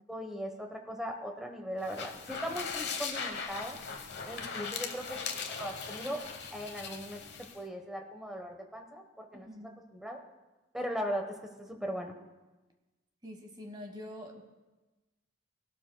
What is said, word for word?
y es otra cosa, otro nivel, la verdad. Sí está muy condimentado, e incluso yo creo que si lo has comido, en algún momento te pudiese dar como dolor de panza, porque no estás acostumbrado, pero la verdad es que está súper bueno. Sí, sí, sí, no, yo